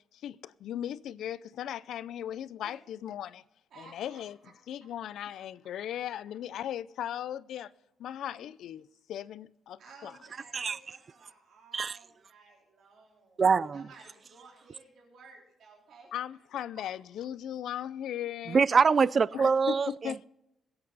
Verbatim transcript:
She, you missed it, girl, because somebody came in here with his wife this morning, and they had some shit going on, and girl, I mean, I had told them, my heart, it is seven o'clock. Yeah. I'm talking about Juju on here. Bitch, I done went to the club and